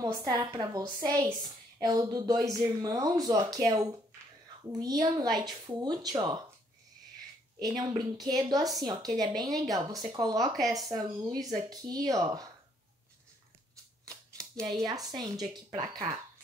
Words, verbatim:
mostrar para vocês é o do Dois Irmãos, ó, que é o, o Ian Lightfoot, ó. Ele é um brinquedo assim, ó, que ele é bem legal. Você coloca essa luz aqui, ó, e aí acende aqui pra cá.